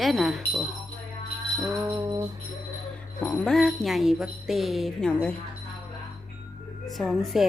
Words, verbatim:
แค่น่ะโอ้โอ้ห้องบ้าใหญ่บักเตพี่น้องเลยสองแสน